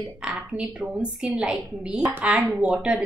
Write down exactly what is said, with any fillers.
acne prone skin like me and water